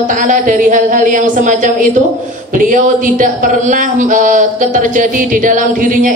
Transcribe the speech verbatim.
Ta'ala dari hal-hal yang semacam itu. Beliau tidak pernah uh, terjadi di dalam dirinya